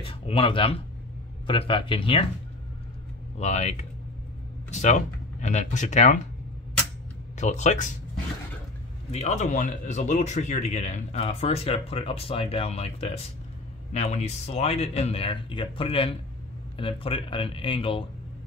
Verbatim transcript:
one of them, put it back in here, like so, and then push it down till it clicks. The other one is a little trickier to get in. Uh, first, you gotta put it upside down like this. Now, when you slide it in there, you gotta put it in, and then put it at an angle